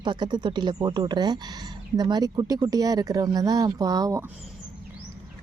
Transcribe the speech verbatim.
பக்கத்து தொட்டியில் போட்டு விட்றேன். இந்த மாதிரி குட்டி குட்டியாக இருக்கிறவங்க தான் பாவம்.